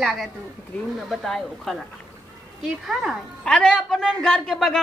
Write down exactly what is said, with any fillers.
लागे तू क्रीम न बताए ओ खरा की खरा है। अरे अपने घर के बगल